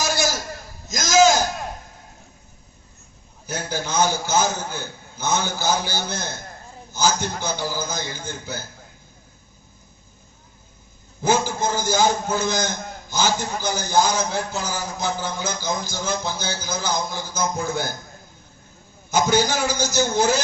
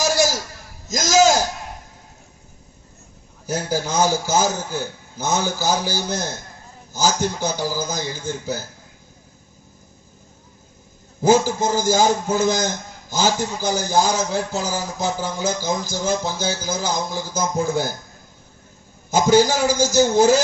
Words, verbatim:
இல்ல என்கிட்ட நாலு கார் இருக்கு, நாலு கார்லயுமே அதிமுக கலரை தான் எழுதியிருப்பேன். ஓட்டு போடுறது யாருக்கு போடுவேன்? அதிமுக யார வேட்பாளரா நிப்பாட்டுறாங்களோ, கவுன்சிலரோ பஞ்சாயத்துல அவங்களுக்கு தான் போடுவேன். அப்படி என்ன நடந்துச்சு? ஒரே